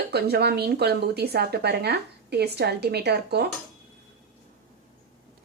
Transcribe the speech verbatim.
கொஞ்சமா மீன் குழம்பு ஊற்றி சாப்பிட்டு பாருங்க, டேஸ்ட் அல்டிமேட்டா இருக்கும்.